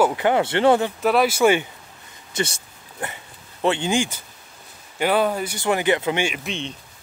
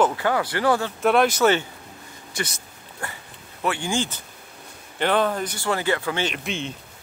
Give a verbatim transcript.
little cars, you know, they're, they're actually just what you need. You know, I just want to get from A to B